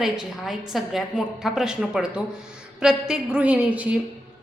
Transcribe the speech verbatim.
करायची हा एक सगळ्यात मोठा प्रश्न पडतो. प्रत्येक गृहिणीची